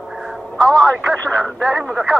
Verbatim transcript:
ama ay ka dhacday imika ka